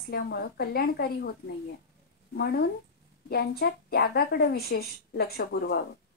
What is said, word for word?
असल्यामुळं कल्याणकारी होत नाहीये. म्हणून यांच्या त्यागाकडे विशेष लक्ष पुरवावं.